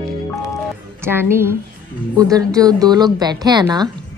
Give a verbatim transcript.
जानी उधर जो दो लोग बैठे हैं ना